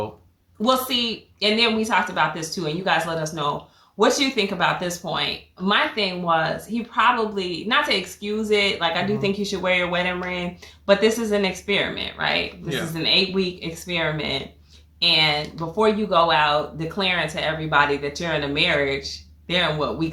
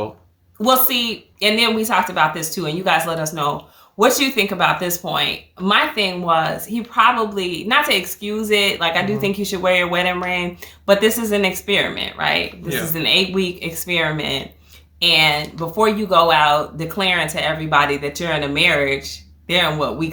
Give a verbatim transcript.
We'll see. And then we talked about this too, and you guys let us know what you think about this point. My thing was, he probably, not to excuse it, like I do mm-hmm. think you should wear your wedding ring, but this is an experiment, right? This yeah. is an eight week experiment. And before you go out declaring to everybody that you're in a marriage, they're in what, week